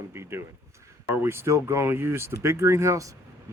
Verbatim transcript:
be doing. Are we still going to use the big greenhouse?